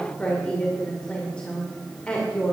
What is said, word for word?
Road, Edith, and Plainton at your